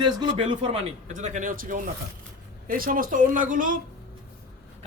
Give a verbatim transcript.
ড্রেসগুলো value for money. এটা দেখেন, এই হচ্ছে কি ওন্নাটা। এই সমস্ত ওন্নাগুলো